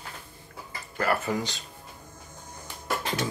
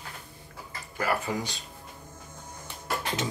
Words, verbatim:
It happens.